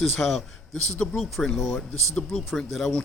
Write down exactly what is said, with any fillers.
This is how, this is the blueprint, Lord. This is the blueprint that I want